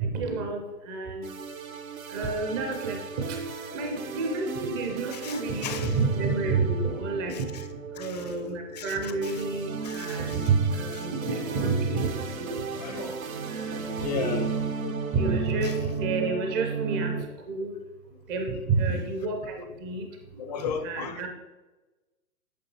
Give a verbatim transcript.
Check your mouth and uh, now like my simplicity is not really memorable or like uh, my primary and um, secondary school. Yeah. It was just there. It was just me at school. Then uh, the work I did, and